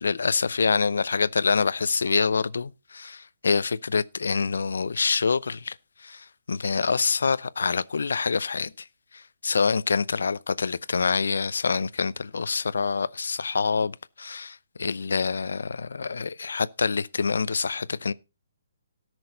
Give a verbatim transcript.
للأسف يعني من الحاجات اللي أنا باحس بيها برضه، هي فكرة إنه الشغل بيأثّر على كل حاجة في حياتي، سواء كانت العلاقات الاجتماعية، سواء كانت الأسرة، الصحاب، ال حتى الاهتمام بصحتك